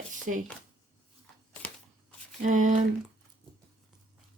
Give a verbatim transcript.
şey. Ee,